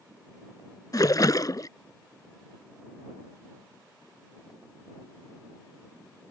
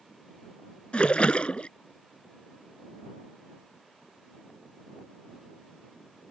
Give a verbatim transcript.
(no speech)